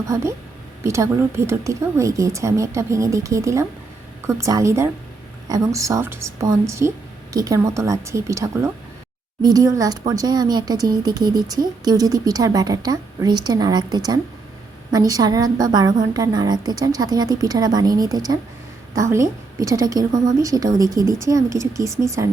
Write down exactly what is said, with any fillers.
ভাবে পিঠাগুলোর ভেতর থেকেও হয়ে গিয়েছে। আমি একটা ভেঙে দেখিয়ে দিলাম। খুব জালিদার এবং সফট স্পঞ্জি কেকের মতো লাগছে এই পিঠাগুলো। ভিডিওর লাস্ট পর্যায়ে আমি একটা জিনিস দেখিয়ে দিচ্ছি, কেউ যদি পিঠার ব্যাটারটা রেস্টে না রাখতে চান, মানে সারা রাত বা বারো ঘন্টা না রাখতে চান, সাথে সাথে পিঠাটা বানিয়ে নিতে চান, তাহলে পিঠাটা কীরকম হবে সেটাও দেখিয়ে দিচ্ছি। আমি কিছু কিশমিশ আর